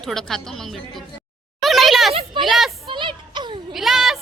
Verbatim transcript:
थोडं खातो मग भेटतो. विलास विलास विलास